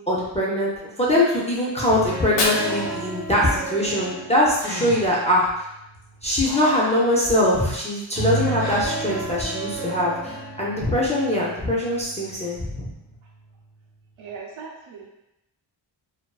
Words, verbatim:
or the pregnant, for them to even count a pregnant lady in that situation, that's to show you that ah, she's not her normal self. She she doesn't have that strength that she used to have. And depression, yeah, depression sinks in. Yeah, exactly.